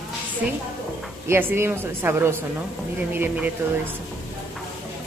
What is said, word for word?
¿Sí? Y así mismo sabroso, ¿no? Mire, mire, mire todo eso.